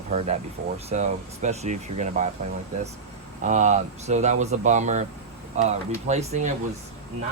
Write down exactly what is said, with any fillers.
I've heard that before, so especially if you're going to buy a plane like this. Uh, so that was a bummer. Uh, replacing it was